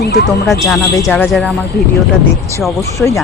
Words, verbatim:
কিন্তু তোমরা জানাবে, যারা যারা আমার ভিডিওটা দেখছো অবশ্যই জানাবে।